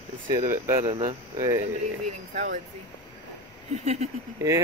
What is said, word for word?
You see it a bit better now. Hey. Somebody's eating salad, see? Yeah.